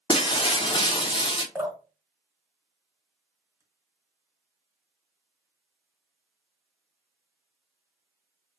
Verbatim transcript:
(no speech)